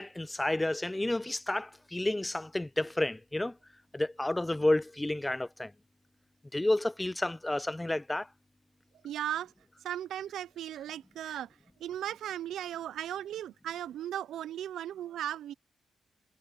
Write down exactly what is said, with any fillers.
inside us, and you know we start feeling something different, you know the out of the world feeling kind of thing. Do you also feel some uh, something like that? Yeah, sometimes I feel like uh, in my family, I, o- I only I am the only one who have